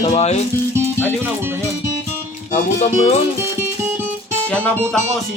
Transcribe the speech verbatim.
Sa bahay? Ay, di ko nabutan yun. Nabutan mo yun? Yan nabutan ko, si